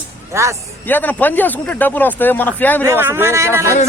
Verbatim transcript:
ఏదైనా పని చేసుకుంటే డబ్బులు వస్తాయి, మన ఫ్యామిలీ వస్తుంది.